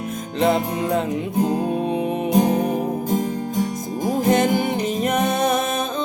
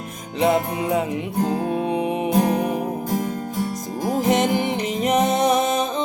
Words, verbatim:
หลับหลังกูสู่เห็นอีหยัง